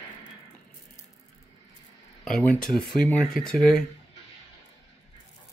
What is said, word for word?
I went to the flea market today.